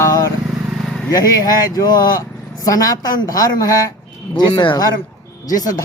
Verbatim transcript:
और यही है जो सनातन धर्म है, जिस धर्म जिस